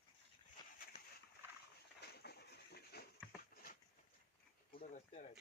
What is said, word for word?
पुढे रस्ते आहेत.